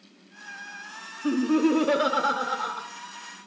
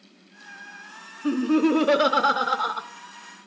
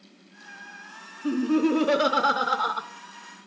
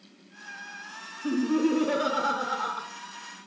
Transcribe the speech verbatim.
(no speech)